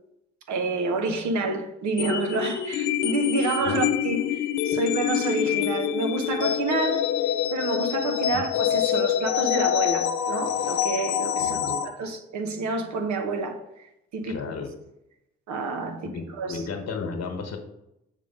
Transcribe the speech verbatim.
eh, original, diríamoslo, digámoslo así. Soy menos original. Me gusta cocinar, pero me gusta cocinar, pues eso, los platos de la abuela, ¿no? Lo que, lo que son los platos enseñados por mi abuela, típicos. Claro. Ah, Me, me típicos. encantan ambas